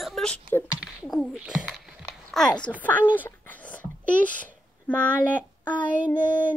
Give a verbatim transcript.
bestimmt gut. Also fange ich an. Ich male einen